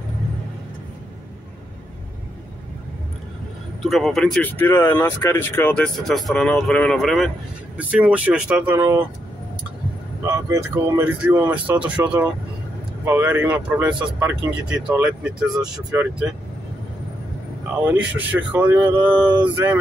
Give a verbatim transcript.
Тук по принцип спира една скаричка от десната страна от време на време. Не са им лоши нещата, но ако е такова меризливо местото, защото в България има проблем с паркингите и тоалетните за шофьорите. Ама нищо, ще ходим да вземем